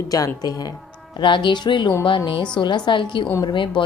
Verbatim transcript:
जानते हैं। रागेश्वरी लूम्बा ने सोलह साल की उम्र में